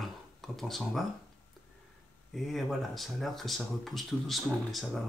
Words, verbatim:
quand on s'en va. Et voilà, ça a l'air que ça repousse tout doucement, mais ça va